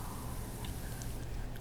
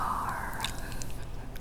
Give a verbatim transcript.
(no speech)